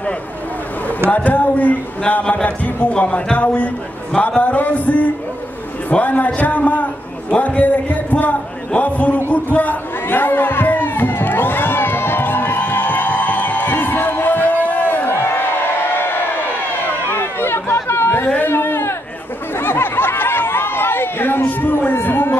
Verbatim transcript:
matawi na makatibu wa matawi, mabarozi, wanachama, wakereketwa, wafurukutwa na wapenzi. Mbele yenu ninamshukuru Mwenyezi Mungu